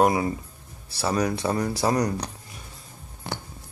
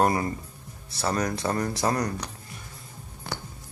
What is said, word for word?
Und sammeln, sammeln, sammeln.